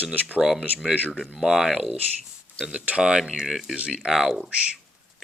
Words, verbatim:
in this problem is measured in miles, and the time unit is the hours.